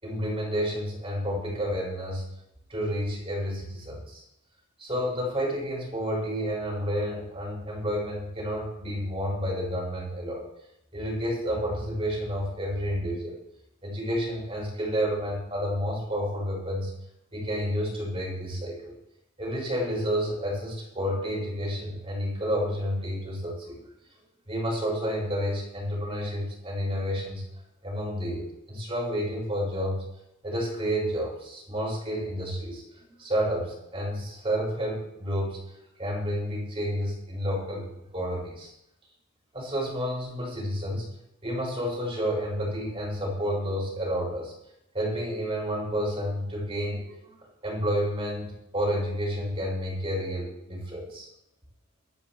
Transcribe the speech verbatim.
implementations, and public awareness to reach every citizen. So the fight against poverty and unemploy- unemployment cannot be won by the government alone. It requires the participation of every individual. Education and skill development are the most powerful weapons we can use to break this cycle. Every child deserves access to quality education and equal opportunity to succeed. We must also encourage entrepreneurships and innovations among the youth. Instead of waiting for jobs, let us create jobs. Small scale industries, startups, and self help groups can bring big changes in local economies. As responsible citizens, we must also show empathy and support those around us. Helping even one person to gain employment or education can make a real difference.